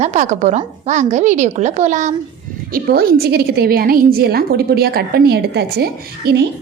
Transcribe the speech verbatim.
தான் பார்க்க போகிறோம். வாங்க வீடியோக்குள்ளே போகலாம். இப்போது இஞ்சி கறிக்கு தேவையான இஞ்சியெல்லாம் பொடி பொடியாக கட் பண்ணி எடுத்தாச்சு. இனி